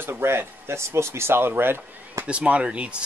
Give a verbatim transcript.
The red. That's supposed to be solid red. This monitor needs